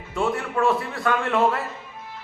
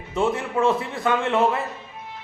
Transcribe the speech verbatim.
दो तीन पड़ोसी भी शामिल हो गए।